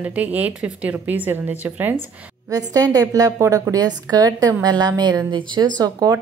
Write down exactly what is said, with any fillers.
வந்துட்டு eight fifty rupees இருந்துச்சு friends. Western டைப்பில் போடக்கூடிய ஸ்கர்ட்டு எல்லாமே இருந்துச்சு. So code